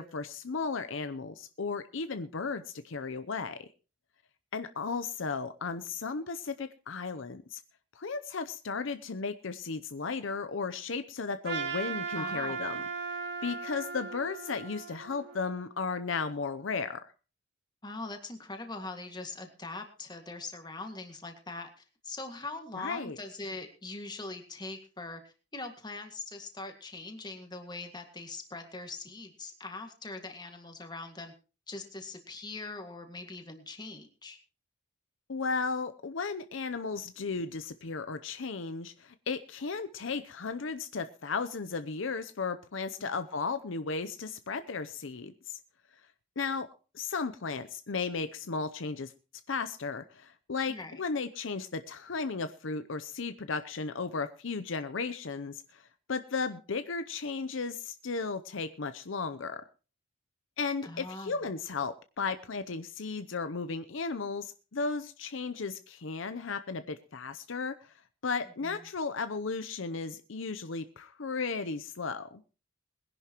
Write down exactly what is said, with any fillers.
for smaller animals or even birds to carry away. And also, on some Pacific islands, plants have started to make their seeds lighter or shaped so that the wind can carry them, because the birds that used to help them are now more rare. Wow, that's incredible how they just adapt to their surroundings like that. So how long Right. does it usually take for, you know, plants to start changing the way that they spread their seeds after the animals around them just disappear or maybe even change? Well, when animals do disappear or change, it can take hundreds to thousands of years for plants to evolve new ways to spread their seeds. Now, some plants may make small changes faster, like Right. when they change the timing of fruit or seed production over a few generations, but the bigger changes still take much longer. And if Oh. humans help by planting seeds or moving animals, those changes can happen a bit faster, but Mhm. natural evolution is usually pretty slow.